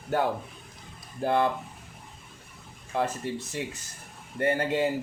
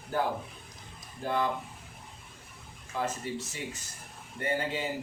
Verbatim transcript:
Now, the positive six. Then again,